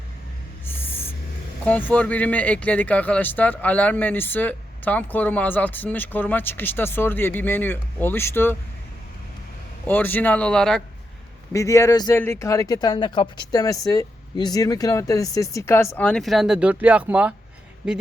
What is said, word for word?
Konfor birimi ekledik arkadaşlar. Alarm menüsü, tam koruma, azaltılmış koruma, çıkışta sor diye bir menü oluştu. Orijinal olarak bir diğer özellik hareket halinde kapı kilitlemesi, yüz yirmi kilometre sesli gaz, ani frende dörtlü yakma.